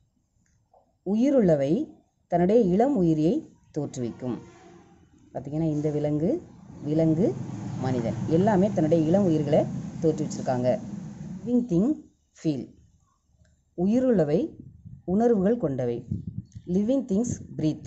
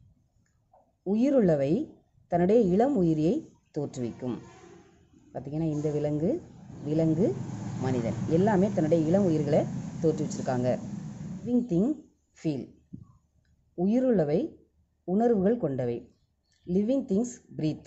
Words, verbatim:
உயிருள்ளவை தன்னுடைய இளம் உயிரியை தோற்றுவிக்கும். பார்த்திங்கன்னா இந்த விலங்கு, விலங்கு, மனிதன் எல்லாமே தன்னுடைய இளம் உயிர்களை தோற்றுவிச்சிருக்காங்க. Living thing feel. உயிருள்ளவை உணர்வுகள் கொண்டவை. Living things breath.